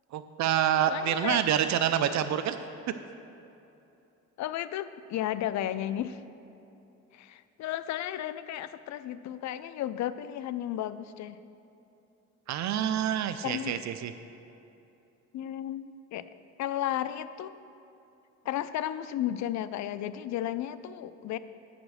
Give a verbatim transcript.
Oh, Kak Mirna ada rencana nambah cabur kan? Apa itu? Ya ada kayaknya ini. Kalau soalnya akhir-akhir ini kayak stres gitu, kayaknya yoga pilihan yang bagus deh. Ah, iya, Kan iya, iya, iya. ya, kayak kalau lari itu karena sekarang musim hujan ya kak ya, jadi jalannya itu bed